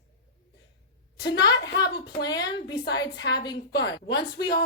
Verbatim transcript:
To not have a plan besides having fun. Once we all